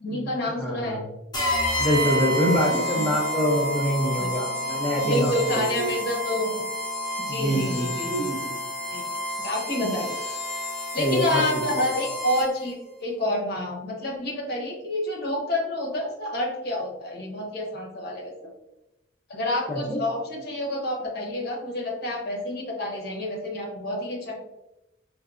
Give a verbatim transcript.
इन्हीं का नाम सुना है। हाँ बिल्कुल बिल्कुल, बाकी सब नाम तो सुने ही नहीं होंगे आपने, मैंने ऐसे ही बिल्कुल, सानिया मिर्जा तो जी जी जी जी जी जी, काफी मजा आई। लेकिन आप एक और चीज, एक और, हाँ मतलब ये बताइए कि जो लोकतंत्र होता है उसका अर्थ क्या होता है? ये बहुत ही आसान सवाल है वैसे। अगर आप क्या कुछ चीज? ऑप्शन चाहिए होगा तो आप बताइएगा, मुझे लगता है आप वैसे ही बता ले जाएंगे, वैसे भी आपको बहुत ही अच्छा